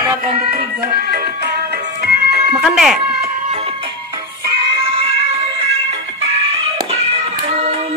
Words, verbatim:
Makan deh.